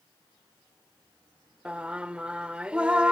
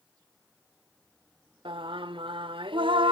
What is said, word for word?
By my